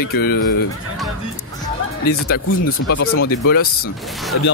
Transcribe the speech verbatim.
que les otakus ne sont pas forcément des bolosses. Eh bien